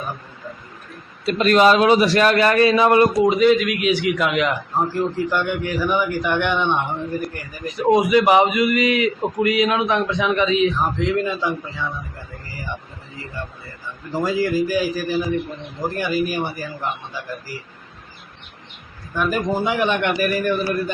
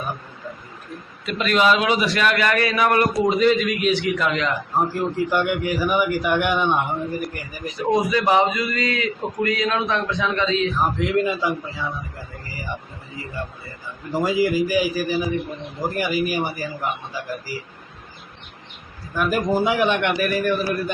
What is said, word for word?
ਤੇ ਪਰਿਵਾਰ ਵੱਲੋਂ ਦੱਸਿਆ ਗਿਆ ਕਿ ਇਹਨਾਂ ਵੱਲੋਂ ਕੋਰਟ ਦੇ ਵਿੱਚ ਵੀ ਕੇਸ ਕੀਤਾ ਗਿਆ। ਹਾਂ ਕਿਉਂ ਕੀਤਾ ਗਿਆ ਕੇਸ ਇਹਨਾਂ ਦਾ ਕੀਤਾ ਗਿਆ ਇਹਨਾਂ ਨਾਲ ਵੀ ਕੇਸ ਦੇ ਵਿੱਚ ਉਸ ਦੇ ਬਾਵਜੂਦ ਵੀ ਕੁੜੀ ਇਹਨਾਂ ਨੂੰ ਤੰਗ ਪਰੇਸ਼ਾਨ ਕਰ ਰਹੀ ਹੈ। ਹਾਂ ਫੇਰ ਵੀ ਇਹਨਾਂ ਤੰਗ ਪਰੇਸ਼ਾਨ ਕਰ ਰਹੀ ਹੈ। ਆਪਣੇ ਜੀ ਆਪਣੇ ਦੋਵੇਂ ਜੀ ਰਹਿੰਦੇ ਇੱਥੇ ਤੇ ਇਹਨਾਂ ਦੀ ਬਹੁਤੀਆਂ ਰਹਿੰਦੀਆਂ ਵਾਂ ਤੇ ਇਹਨੂੰ ਗਾਲ ਮੰਦਾ ਕਰਦੀ ਹੈ ਕਰਦੇ ਫੋਨ ਨਾਲ ਗੱਲਾਂ ਕਰਦੇ ਰਹਿੰਦੇ ਉਹਦੇ